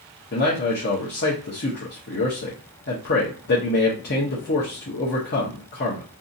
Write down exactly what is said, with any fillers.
Tonight I shall recite the sutras for your sake, and pray that you may obtain the force to overcome karma.